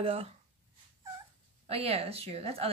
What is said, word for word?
Oh yeah, that's true. That's other